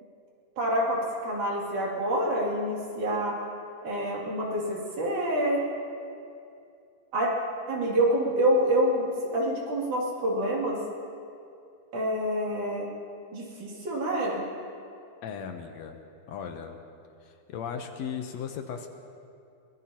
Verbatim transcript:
parar com a psicanálise agora, iniciar é, uma T C C. Ai, amiga, eu, eu, eu, a gente com os nossos problemas é difícil, né? É, amiga, olha, eu acho que se você tá